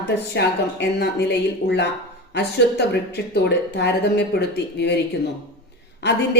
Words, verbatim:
അധശാഖം എന്ന നിലയിൽ ഉള്ള അശ്വത്ഥ വൃക്ഷത്തോട് താരതമ്യപ്പെടുത്തി വിവരിക്കുന്നു. അതിൻ്റെ